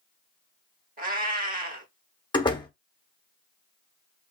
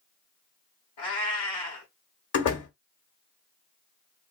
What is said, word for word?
(no speech)